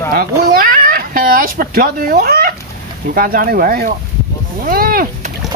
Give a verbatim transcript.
Aku wah, sepeda tuh wah. Bukan cane wae kok.